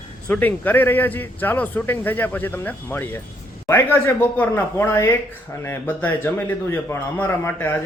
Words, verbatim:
Shooting કરી રહ્યા છીએ. ચાલો શૂટિંગ થઈ જાય પછી તમને મળીએ. વાગ્યા છે બપોરના પોણા એક અને બધાએ જમી લીધું છે, પણ અમારા માટે આજે